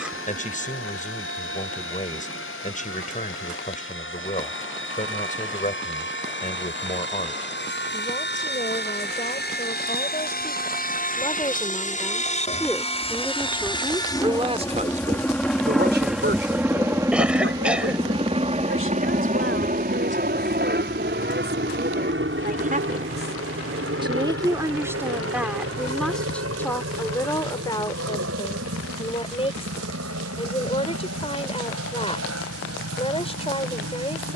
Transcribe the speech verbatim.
and she soon resumed her wonted ways, and she returned to the question of the will, but not so directly, and with more art. You want to know why God killed all those people, mothers among them, too, and little children? Her last husband, the Russian Virgin. For she knows well that there is no food in medicine either, like happiness. To make you understand that, we must talk a little about everything and what makes it. And in order to find out that, let us try the very